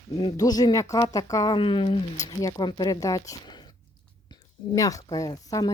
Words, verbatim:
Дуже м'яка така, як вам передати, м'яка, саме